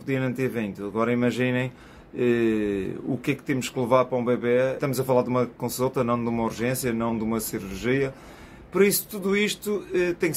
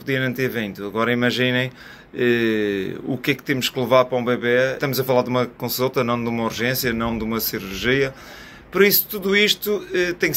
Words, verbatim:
Podia não ter vindo. Agora imaginem eh, o que é que temos que levar para um bebê. Estamos a falar de uma consulta, não de uma urgência, não de uma cirurgia. Por isso, tudo isto eh, tem que